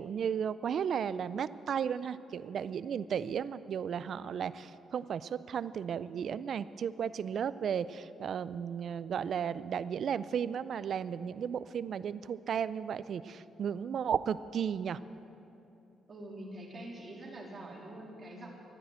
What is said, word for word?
như quá là là mát tay luôn ha, kiểu đạo diễn nghìn tỷ á, mặc dù là họ là không phải xuất thân từ đạo diễn này, chưa qua trường lớp về uh, gọi là đạo diễn làm phim á, mà làm được những cái bộ phim mà doanh thu cao như vậy thì ngưỡng mộ cực kỳ nhở. Ừ, mình thấy các anh chị rất là giỏi luôn. Cái giọng